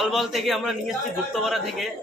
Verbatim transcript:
বলবল থেকে আমরা নিয়ে এসেছি গুপ্তপাড়া থেকে।